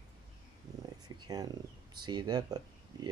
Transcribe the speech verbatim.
if you can see that, but yeah.